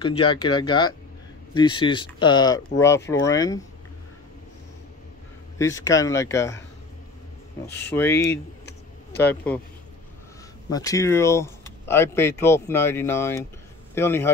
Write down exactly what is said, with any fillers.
jacket I got. This is uh, Ralph Lauren. This is kind of like a you know, suede type of material. I paid twelve ninety-nine. They only had